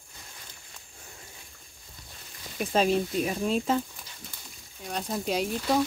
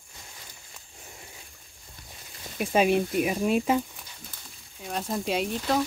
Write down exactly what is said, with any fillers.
Que está bien tiernita. Se va Santiaguito.